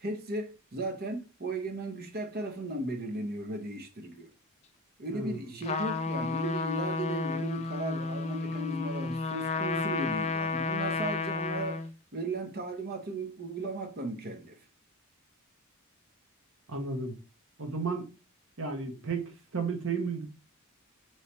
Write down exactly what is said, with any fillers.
hepsi zaten o egemen güçler tarafından belirleniyor ve değiştiriliyor. Öyle hmm. bir şey yok yani. Öyle bir irade, öyle bir karar alma mekanizmaları söz konusu bile değil. Yani. Onlar sadece onlara verilen talimatı uygulamakla mükellef. Anladım. O zaman yani pek stabiliteyi